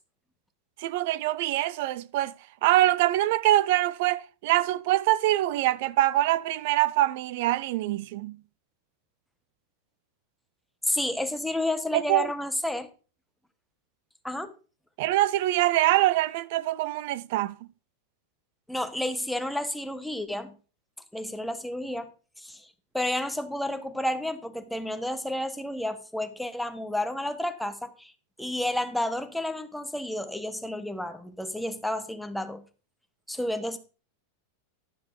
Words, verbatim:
Sí, porque yo vi eso después. Ahora, lo que a mí no me quedó claro fue la supuesta cirugía que pagó la primera familia al inicio. Sí, esa cirugía se la Es que llegaron a hacer. Ajá. ¿era una cirugía real o realmente fue como una estafa? No, le hicieron la cirugía, le hicieron la cirugía, pero ella no se pudo recuperar bien porque terminando de hacerle la cirugía fue que la mudaron a la otra casa y el andador que le habían conseguido, ellos se lo llevaron. Entonces ella estaba sin andador, subiendo